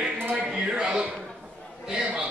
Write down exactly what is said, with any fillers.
My gear, I look, damn,